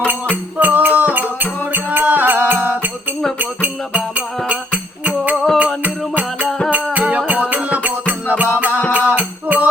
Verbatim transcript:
పోతున్న పోతున్న బామా ఓ నిరుమాల పోతున్న పోతున్న బామా